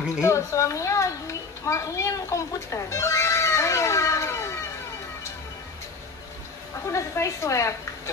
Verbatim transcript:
Tuh, suaminya lagi main komputer. Wow. Aku udah selesai swab.